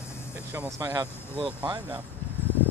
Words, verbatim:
She almost might have a little climb now.